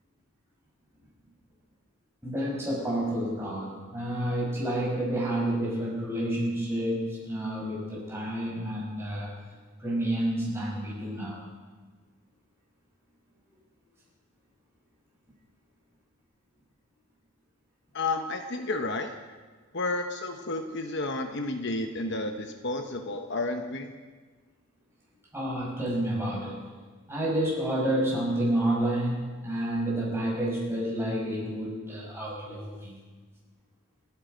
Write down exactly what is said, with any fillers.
That's a powerful thought. Uh, it's like they had a different relationships uh, with the time and uh, premiums than we do now. Um, I think you're right. We're so focused on immediate and the disposable, aren't we? Oh, tell me about it. I just ordered something online and the package felt like it would uh, outlive me.